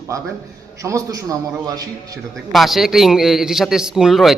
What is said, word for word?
পাবেন সমস্ত সোনামুড়াবাসী সেটা থেকে। পাশে একটা এটির সাথে স্কুল রয়েছে।